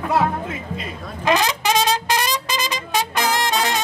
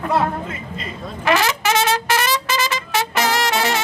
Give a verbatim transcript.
Four, three, eight.